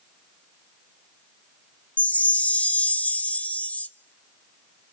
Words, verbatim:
(no speech)